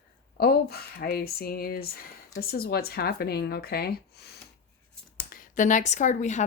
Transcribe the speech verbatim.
Oh, Pisces, this is what's happening, okay? The next card we have